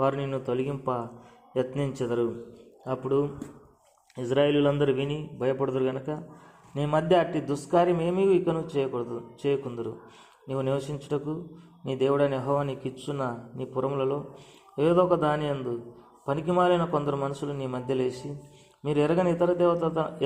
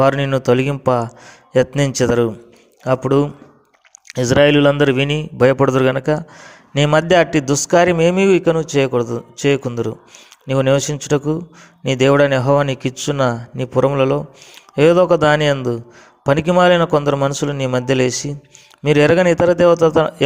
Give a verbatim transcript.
వారు నిన్ను తొలగింప యత్నించెదరు. అప్పుడు ఇశ్రాయేలులందరూ విని భయపడుదురు గనక నీ మధ్య అట్టి దుష్కార్యం ఏమీ ఇకను చేయకూడదు చేయకుందురు. నీవు నివసించుటకు నీ దేవుడైన యెహోవా నీకు ఇచ్చున్న నీ పురములలో ఏదో ఒక దాని యందు పనికిమాలిన కొందరు మనుషులు నీ మధ్య లేచి మీరు ఎరగని ఇతర దేవత